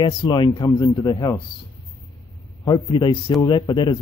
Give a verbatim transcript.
gas line comes into the house. Hopefully they seal that, but that is